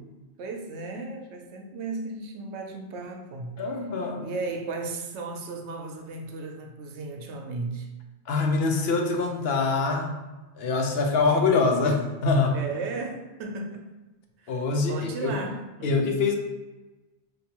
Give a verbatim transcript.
Pois é, faz tempo mesmo que a gente não bate um papo. E Aham. aí, quais são as suas novas aventuras na cozinha ultimamente? Ai, menina, se eu te contar, eu acho que você vai ficar orgulhosa. É? Hoje, Conte eu, lá. eu que fiz.